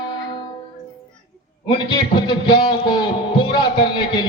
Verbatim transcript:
उनकी प्रतिज्ञाओं को पूरा करने के लिए